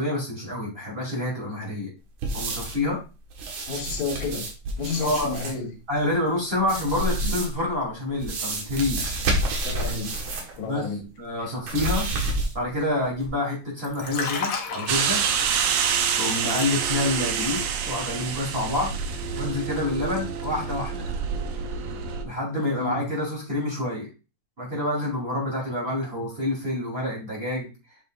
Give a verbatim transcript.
هي بس مش قوي، ما بحبهاش اللي هي تبقى مهريه ومصفيها نص سوا كده، نص سوا مهريه دي انا لازم نص سوا عشان برضه تستوي في الفرن مع بشاميل فبتهري. بس اصفيها بعد كده اجيب بقى حته سمنه حلوه كده على الزبده واقوم مقلب فيها الدقيق واقلبهم بس مع بعض وانزل كده باللبن واحده واحده لحد ما يبقى معايا كده صوص كريمي شويه. بعد كده بنزل بالبهارات بتاعتي بقى، ملح وفلفل ومرق الدجاج